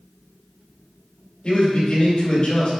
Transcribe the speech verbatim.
He was beginning to adjust